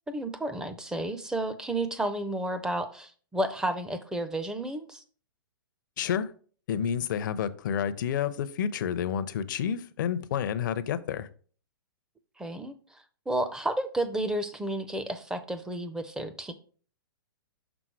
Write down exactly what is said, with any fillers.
Pretty important, I'd say. So, can you tell me more about what having a clear vision means? Sure, it means they have a clear idea of the future they want to achieve and plan how to get there. Okay. Well, how do good leaders communicate effectively with their team?